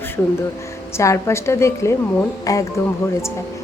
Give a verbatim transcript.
সুন্দর, চারপাশটা দেখলে মন একদম ভরে যায়।